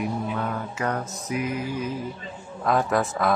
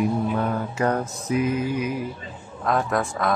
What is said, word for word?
Terima kasih atas